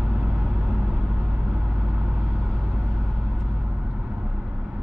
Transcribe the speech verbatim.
(no speech)